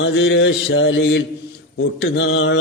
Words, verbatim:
ആതുരശാലയിൽ ഒട്ടുനാൾ